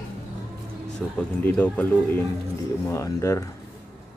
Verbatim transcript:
So pag hindi daw paluin, hindi umaandar.